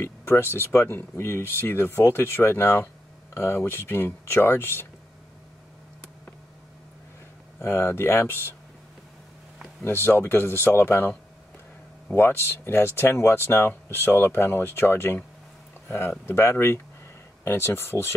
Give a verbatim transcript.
Press this button, you see the voltage right now, uh, which is being charged, uh, the amps, and this is all because of the solar panel. Watts, it has ten watts now. The solar panel is charging uh, the battery, and it's in full